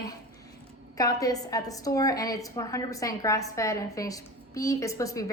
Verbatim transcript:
got this at the store, and it's one hundred percent grass-fed and finished beef. It's supposed to be very